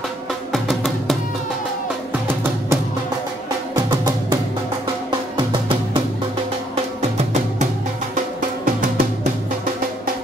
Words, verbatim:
(no speech)